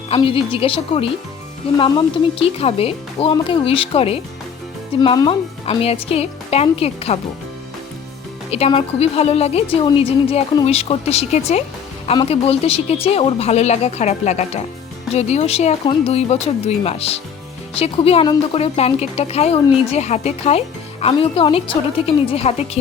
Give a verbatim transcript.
আমি যদি জিজ্ঞাসা করি যে মাম্মাম তুমি কি খাবে, ও আমাকে উইশ করে যে মাম্মাম আমি আজকে প্যানকেক খাবো। এটা আমার খুবই ভালো লাগে যে ও নিজে নিজে এখন উইশ করতে শিখেছে, আমাকে বলতে শিখেছে ওর ভালো লাগা খারাপ লাগাটা। যদিও সে এখন দুই বছর দুই মাস, সে খুবই আনন্দ করে প্যানকেকটা খায়, ও নিজে হাতে খায়। আমি ওকে অনেক ছোট থেকে নিজে হাতে